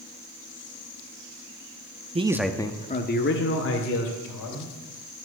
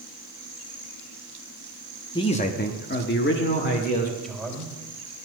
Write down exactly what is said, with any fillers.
These, I think, are the original ideas for John.